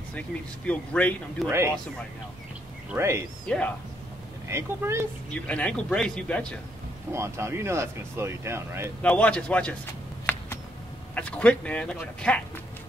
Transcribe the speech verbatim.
It's making me just feel great. I'm doing brace. awesome right now. Brace? Yeah. An ankle brace? You, an ankle brace, you betcha. Come on, Tom. You know that's going to slow you down, right? Now watch this, watch this. That's quick, man. Like, like a cat.